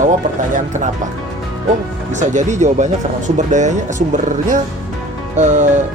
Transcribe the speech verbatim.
Jawab pertanyaan kenapa. Oh, bisa jadi jawabannya karena sumber dayanya, sumbernya eh,